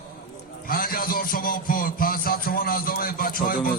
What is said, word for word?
پنج هزار شما پول، پانصد شما نظام بچه های